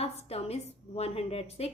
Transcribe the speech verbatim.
last term is one hundred six.